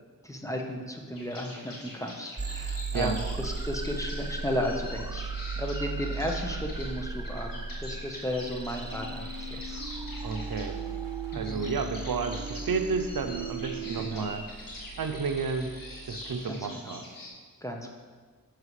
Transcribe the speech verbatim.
diesen alten Bezug dann wieder anknüpfen kannst. Ja. Ähm, das, das geht schn schneller, als du denkst. Aber den, den ersten Schritt, den musst du wagen. Das, das wäre so mein Rat eigentlich jetzt. Okay. Also ja, bevor alles zu spät ist, dann am besten nochmal anklingeln. Das klingt doch machbar. Ganz gut.